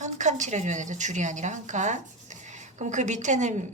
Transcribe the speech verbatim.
한 칸 칠해줘야 되죠. 줄이 아니라 한 칸. 그럼 그 밑에는